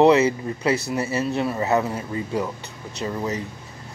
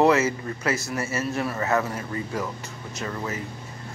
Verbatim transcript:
avoid replacing the engine or having it rebuilt, whichever way